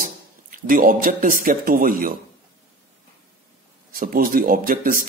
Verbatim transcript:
the object is kept over here. Suppose the object is